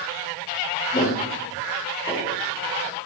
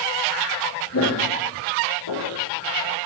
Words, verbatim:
(no speech)